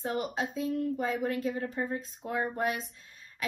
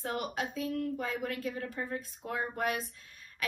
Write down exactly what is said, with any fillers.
So a thing why I wouldn't give it a perfect score was